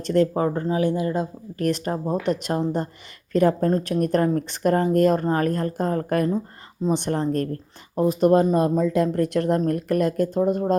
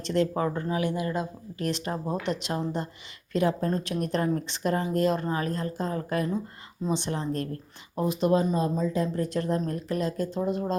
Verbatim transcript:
इलायची ਦੇ ਪਾਊਡਰ ਨਾਲ ਇਹਦਾ ਜਿਹੜਾ ਟੇਸਟ ਆ ਬਹੁਤ ਅੱਛਾ ਹੁੰਦਾ। ਫਿਰ ਆਪਾਂ ਇਹਨੂੰ ਚੰਗੀ ਤਰ੍ਹਾਂ ਮਿਕਸ ਕਰਾਂਗੇ ਔਰ ਨਾਲ ਹੀ ਹਲਕਾ ਹਲਕਾ ਇਹਨੂੰ ਮਸਲਾਂਗੇ ਵੀ। ਔਰ ਉਸ ਤੋਂ ਬਾਅਦ ਨੋਰਮਲ ਟੈਂਪਰੇਚਰ ਦਾ ਮਿਲਕ ਲੈ ਕੇ ਥੋੜ੍ਹਾ ਥੋੜ੍ਹਾ